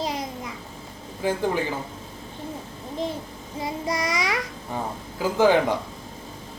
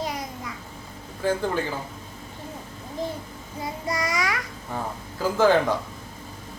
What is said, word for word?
പിന്നെ എന്ത് വിളിക്കണം? ആ കൃന്ദ വേണ്ട,